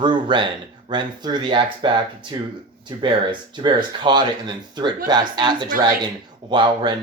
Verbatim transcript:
through Ren. Ren threw the axe back to, to Barris. Jabaris caught it and then threw it back at the dragon like... while Ren